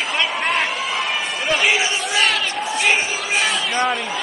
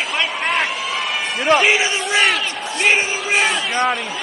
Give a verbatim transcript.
Fight back! Get up! Knee to the ribs! Knee to the ribs! Got him.